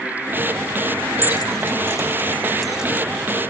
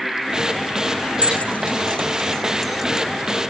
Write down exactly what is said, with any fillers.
(no speech)